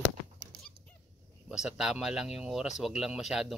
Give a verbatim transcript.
Basta tama lang yung oras, wag lang masyadong